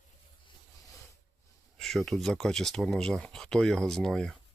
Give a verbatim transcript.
Що тут за качество ножа, хто його знає.